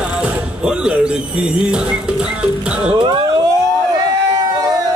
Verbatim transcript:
ओ लड़की